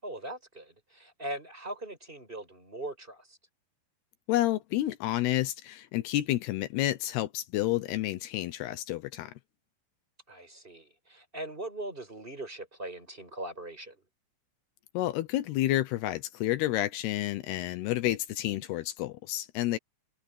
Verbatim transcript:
Oh, well, that's good. And how can a team build more trust? Well, being honest and keeping commitments helps build and maintain trust over time. I see. And what role does leadership play in team collaboration? Well, a good leader provides clear direction and motivates the team towards goals, and they